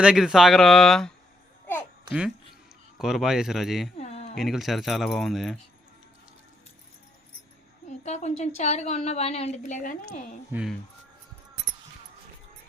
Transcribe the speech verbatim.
దగ్గర సాగరా కూర బాగా చేశారు అది ఎన్నికల చారు చాలా బాగుంది. ఇంకా కొంచెం చారుగా ఉన్నా బాగానే ఉండిద్దిలే కానీ